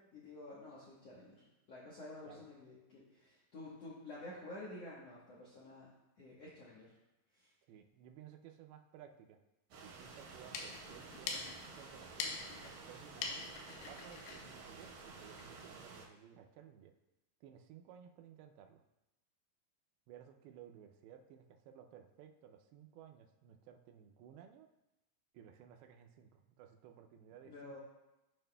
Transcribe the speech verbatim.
y digo, no, es un challenger. La cosa es una persona que, que tú, tú la veas jugar y digas, no, esta persona eh, es challenger. Sí, yo pienso que eso es más práctica. Challenger. Tienes cinco años para intentarlo. Versus que la universidad tienes que hacerlo perfecto a los cinco años, no echarte ningún año y recién la sacas en cinco. Entonces tu oportunidad de... Pero